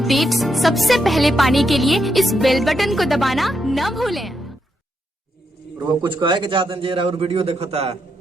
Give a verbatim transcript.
Updates सबसे पहले पाने के लिए इस बेल बटन को दबाना न भूलें। वो कुछ कहे के चाहते हैं जे और वीडियो देखता है